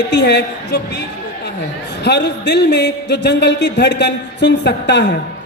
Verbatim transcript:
है जो बीज बोता है, हर उस दिल में जो जंगल की धड़कन सुन सकता है।